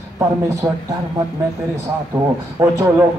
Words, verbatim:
परमेश्वर डर मत, मैं तेरे साथ हूँ। और जो लोग